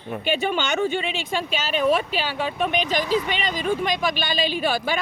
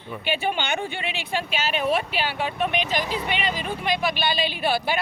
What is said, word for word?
કે જો મારું જ્યુરિડિક્શન ત્યારે હોત ત્યાં આગળ તો મેં જગદીશભાઈના વિરુદ્ધમાં પગલાં લઈ લીધા હોત.